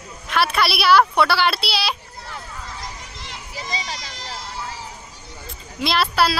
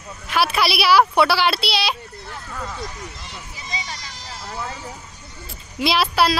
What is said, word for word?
हात खाली घ्या, फोटो काढतीये मी असताना।